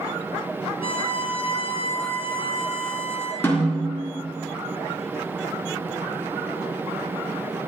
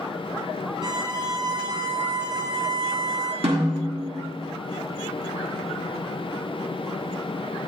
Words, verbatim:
(no speech)